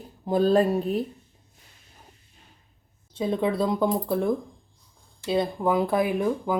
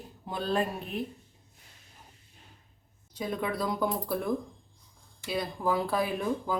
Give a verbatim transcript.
ముల్లంగి, చిలకడ దుంప ముక్కలు, వంకాయలు